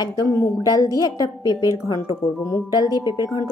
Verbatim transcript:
একদম মুগ ডাল দিয়ে একটা পেঁপের ঘন্ট করব। মুগ ডাল দিয়ে পেঁপের ঘন্ট